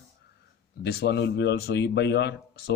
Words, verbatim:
This one will be also E by R. So